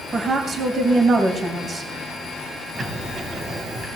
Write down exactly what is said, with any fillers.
Perhaps you'll give me another chance.